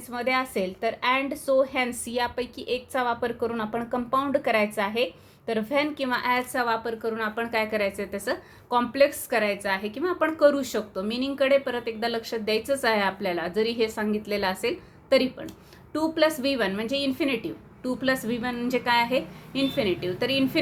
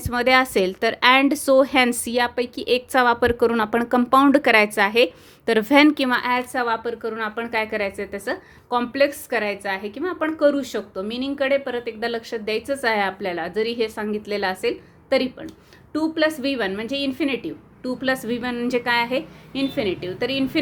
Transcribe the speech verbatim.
मध्ये असेल तर अँड, सो, हेन्स यापैकी एकचा वापर करून आपण कंपाऊंड करायचं आहे. तर व्हेन किंवा ॲजचा वापर करून आपण काय करायचं आहे, त्याचं कॉम्प्लेक्स करायचं आहे किंवा आपण करू शकतो. मिनिंगकडे परत एकदा लक्ष द्यायचंच आहे आपल्याला, जरी हे सांगितलेलं असेल तरी पण. टू प्लस व्ही वन म्हणजे infinitive. Two plus V one म्हणजे काय आहे, इन्फिनिटिव्ह. तर इन्फिनिटिव्ह